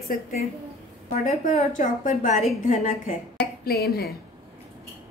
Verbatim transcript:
देख सकते हैं बॉर्डर पर और चौक पर बारीक धनक है, बैक प्लेन है।